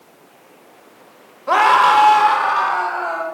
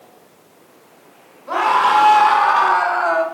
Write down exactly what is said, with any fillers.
(no speech)